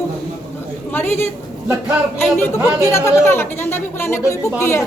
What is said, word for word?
ਮਾੜੀ ਜੀ ਲੱਖਾਂ ਰੁਪਏ ਇੰਨੀ ਕੁ ਭੁੱਕੀ ਦਾ ਤਾਂ ਪਤਾ ਲੱਗ ਜਾਂਦਾ ਵੀ ਫਲਾਣੇ ਕੋਈ ਭੁੱਕੀ ਹੈ।